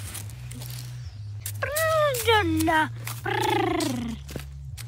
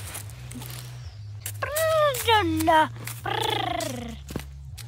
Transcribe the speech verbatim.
Prrr.